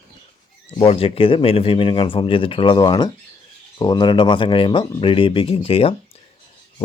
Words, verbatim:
Bone check ചെയ്ത് മെയിലും ഫീമെയിലും confirm ചെയ്തിട്ടുള്ളതുമാണ്. അപ്പോൾ ഒന്നോ രണ്ടോ മാസം കഴിയുമ്പോൾ ബ്രീഡ് ചെയ്യിപ്പിക്കുകയും ചെയ്യാം.